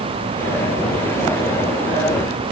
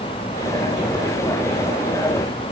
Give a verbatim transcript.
(no speech)